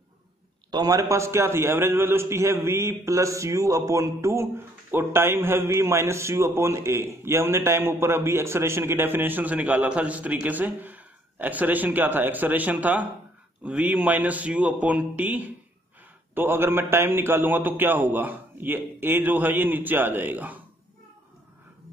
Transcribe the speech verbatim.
तो हमारे पास क्या थी, एवरेज वेलोसिटी है v plus you upon two और टाइम है v माइनस यू अपॉन ए। ये हमने टाइम ऊपर अभी एक्सेलरेशन की डेफिनेशन से निकाला था। जिस तरीके से एक्सेलरेशन क्या था, एक्सेलरेशन था v minus you upon T. तो अगर मैं टाइम निकालूंगा तो क्या होगा, ये a जो है ये नीचे आ जाएगा।